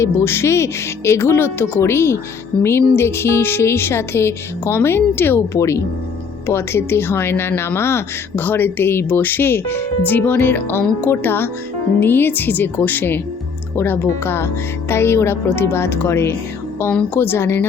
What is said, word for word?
বসে এগুলো তো করি, মিম দেখি, সেই সাথে কমেন্টেও পড়ি। পথেতে হয় না নামা, ঘরেতেই বসে জীবনের অঙ্কটা নিয়েছি যে কষে। ওরা বোকা, তাই ওরা প্রতিবাদ করে, অঙ্ক জানে না।